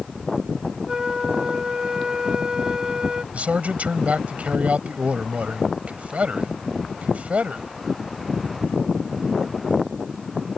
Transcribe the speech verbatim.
The sergeant turned back to carry out the order, muttering, "Confederate? Confederate?"